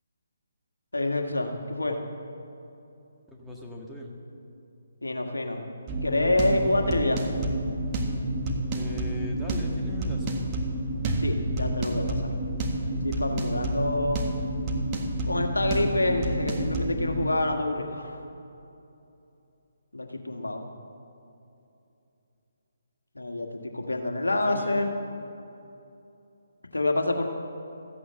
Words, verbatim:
Stai realizzato, mi puoi? ¿Qué pasó, papi? ¿Todo bien? Fino, fino. ¿Querés batería? Eh, dale, tienes enlace. Sí, ya te lo voy a pasar. Y para jugarlo con esta gripe, simplemente quiero jugar de aquí tumbado. Ya, ya te estoy copiando el enlace. Te voy a pasar